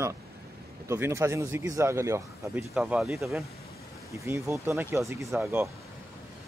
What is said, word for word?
Ó, eu tô vindo fazendo zigue-zague ali, ó. Acabei de cavar ali, tá vendo? E vim voltando aqui, ó, zigue-zague, ó.